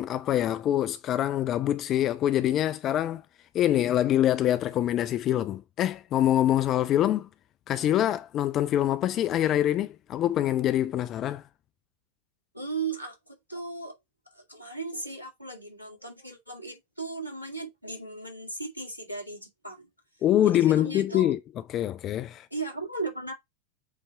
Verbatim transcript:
apa ya? Aku sekarang gabut sih. Aku jadinya sekarang ini lagi lihat-lihat rekomendasi film. Eh, ngomong-ngomong soal film, Kasila nonton film apa sih akhir-akhir ini? Aku pengen jadi penasaran. Hmm, aku tuh eh, kemarin sih aku lagi nonton film itu namanya Demon City sih dari Jepang. Uh, Itu Demon filmnya tuh, City. Oke, oke. iya kamu udah pernah